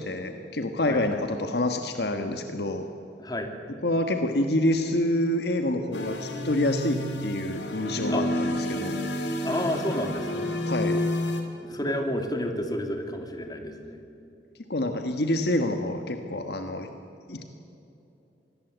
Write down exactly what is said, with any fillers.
て結構海外の方と話す機会あるんですけど、はい、僕は結構イギリス英語の方が聞き取りやすいっていう印象があったんですけど。ああ、そうなんですね。はい。それはもう人によってそれぞれかもしれないですね。結構なんかイギリス英語の方が結構あの